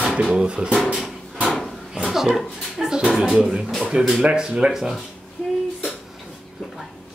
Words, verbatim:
take over first. Uh, so, so you do everything. Okay, relax, relax. Huh?